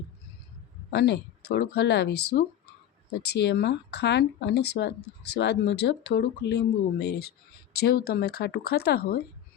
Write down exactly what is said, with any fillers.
અને થોડુંક હલાવીશું. પછી એમાં ખાંડ અને સ્વાદ સ્વાદ મુજબ થોડુંક લીંબુ ઉમેરીશું. જેવું તમે ખાટું ખાતા હોય